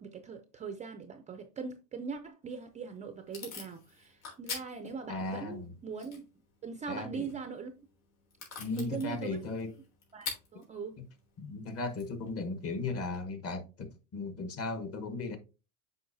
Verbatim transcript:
về cái thời thời gian để bạn có thể cân cân nhắc đi đi Hà Nội vào cái dịp nào. Thứ hai là nếu mà bạn à, vẫn muốn tuần sau bạn đi ra Hà Nội luôn. Ừ, thực ra thì tôi ừ. Thật ra tụi tôi cũng định kiểu như là hiện tại tuần sau thì tôi cũng đi này.